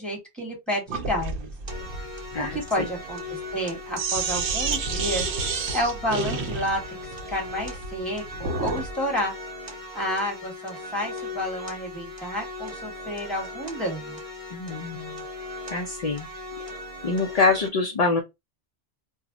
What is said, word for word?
jeito que ele pede galhos. O Ah, que pode sei. acontecer após alguns dias é o balão de látex ficar mais seco ou estourar. A água só sai se o balão arrebentar ou sofrer algum dano. Hum, tá certo. E no caso dos balões